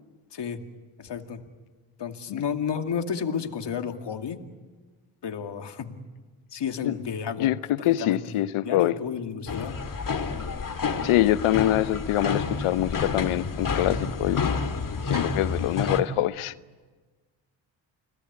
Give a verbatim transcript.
Sí, exacto. Entonces, no, no, no estoy seguro si considerarlo hobby, pero sí es Yo, algo que yo hago creo que sí, sí, prácticamente es un diario hobby. que voy a la universidad. Sí, yo también a veces, digamos, escuchar música también un clásico y siento que es de los mejores hobbies.